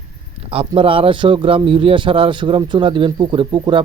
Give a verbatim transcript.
আপনারা আড়াইশো গ্রাম ইউরিয়া সার, আড়াইশো গ্রাম চুনা দিবেন পুকুরে পুকুরে